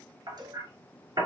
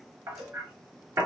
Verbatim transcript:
(no speech)